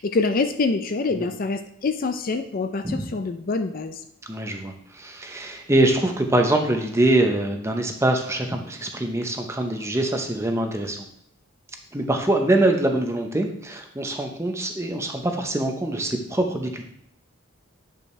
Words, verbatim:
Et que le respect mutuel, eh bien, ça reste essentiel pour repartir sur de bonnes bases. Ouais, je vois. Et je trouve que, par exemple, l'idée, heu, d'un espace où chacun peut s'exprimer sans crainte d'être jugé, ça, c'est vraiment intéressant. Mais parfois, même avec de la bonne volonté, on se rend compte et on se rend pas forcément compte de ses propres vécus.